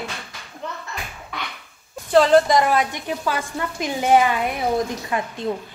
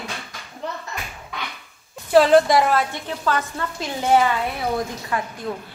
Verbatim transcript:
चलो दरवाजे के पास ना पिल्ले आए, वो दिखाती हूँ।